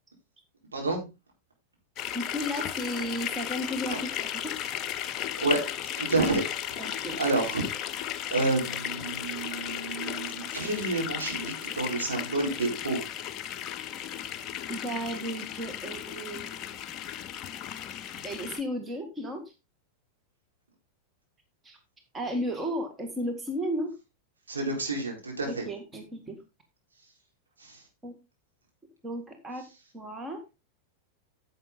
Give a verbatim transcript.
Pardon? Du coup, là, c'est ça vient de télé à Ouais, tout à fait. Alors, euh, quel élément chimique dans le symbole de peau? Bah, donc, euh, bah, le C O deux, non? Ah, le O, c'est l'oxygène, non? C'est l'oxygène, tout à fait. Ok, ok. Donc, A trois.